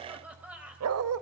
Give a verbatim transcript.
(no speech)